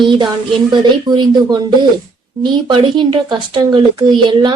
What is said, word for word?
நீதான் என்பதை புரிந்து கொண்டு நீ படுகின்ற கஷ்டங்களுக்கு எல்லாம்